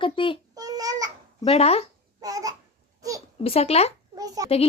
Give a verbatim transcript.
ಕತ್ತಿ ಬೇಡ ಬಿಸಾಕ್ಲಾ ತೆಗಿ